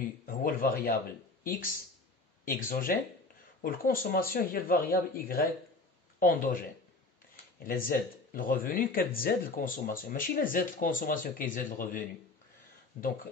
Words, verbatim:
هو الفاريابل x exogène والكونسوماسيون هي الفاريابل y اندوجين. الا زاد الريفوني كتزاد الكونسوماسيون، ماشي الا زادت الكونسوماسيون كيزاد الريفوني. دونك